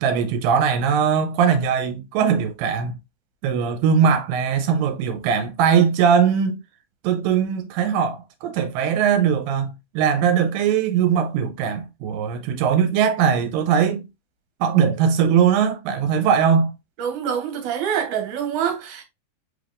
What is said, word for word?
tại vì chú chó này nó quá là nhây, quá là biểu cảm, từ gương mặt này xong rồi biểu cảm tay chân. Tôi tôi thấy họ có thể vẽ ra được à, làm ra được cái gương mặt biểu cảm của chú chó nhút nhát này, tôi thấy họ đỉnh thật sự luôn á, bạn có thấy vậy không? Đúng đúng, tôi thấy rất là đỉnh luôn á.